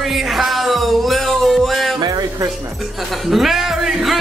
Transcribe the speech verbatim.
We had a little lamb. Merry Christmas. Merry Christmas.